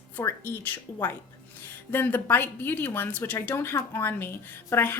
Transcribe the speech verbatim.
for each wipe. Then the Bite Beauty ones, which I don't have on me, but I